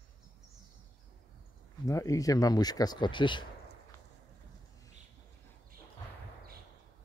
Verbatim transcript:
No i idzie mamuśka, skoczysz.